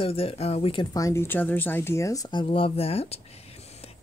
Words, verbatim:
so that uh, we can find each other's ideas. I love that.